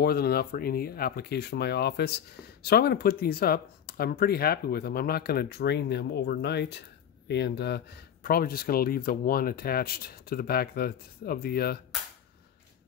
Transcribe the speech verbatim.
more than enough for any application in my office. So I'm going to put these up. I'm pretty happy with them. I'm not going to drain them overnight, and uh, probably just going to leave the one attached to the back of the, of the uh,